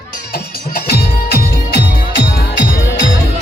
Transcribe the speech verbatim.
(no speech)